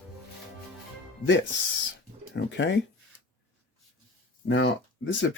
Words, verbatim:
this, okay? Now, this is a